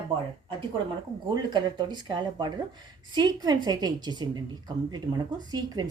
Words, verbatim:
Border, అది కూడా మనకు గోల్డ్ కలర్ తోటి స్కాలప్ బార్డర్ సీక్వెన్స్ అయితే ఇచ్చేసిందండి. కంప్లీట్ మనకు సీక్వెన్స్